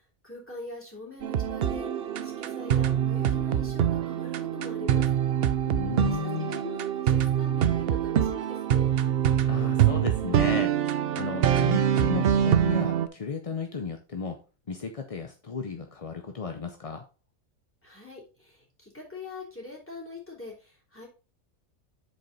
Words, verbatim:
空間や照明の違いで色彩や奥行きの印象が変わることもあります。ああ、そうですね。あの、展示の企画やキュレーターの意図によっても見せ方やストーリーが変わることはありますか？はい。企画やキュレーターの意図で、は